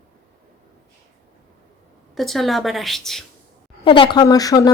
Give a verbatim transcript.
তো চলো আবার আসছি। দেখো আমার সোনা